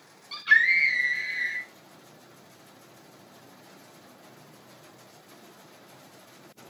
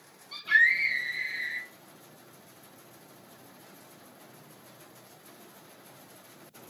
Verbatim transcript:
(no speech)